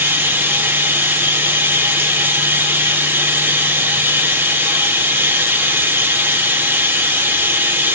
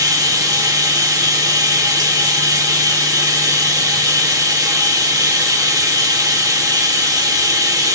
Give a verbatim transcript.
(no speech)